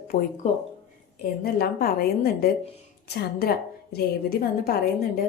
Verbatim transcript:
പോയിക്കോ എന്നെല്ലാം പറയുന്നുണ്ട് ചന്ദ്ര. രേവതി വന്ന് പറയുന്നുണ്ട്,